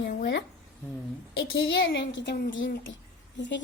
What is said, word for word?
Mi abuela, mm. e che io non ti do un diente.